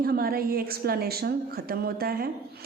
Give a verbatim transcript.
हमारा ये एक्सप्लेनेशन ख़त्म होता है।